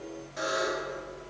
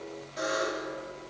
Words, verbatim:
(no speech)